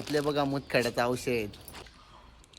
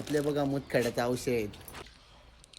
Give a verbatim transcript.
इथले बघा मुतखड्याचं औषध